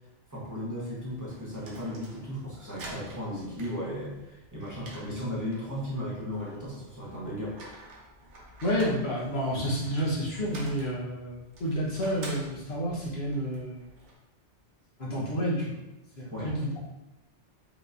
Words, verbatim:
enfin pour le neuf et tout, parce que ça avait pas le même et tout, je pense que ça crée trop un déséquilibre et, et machin. Mais si on avait eu trois films avec le même réalisateur, ça serait un méga. Ouais, bah, bon, ça, c'est, déjà c'est sûr, mais euh, au-delà de ça, euh, Star Wars c'est quand même euh, intemporel, tu vois. C'est un ouais. truc qui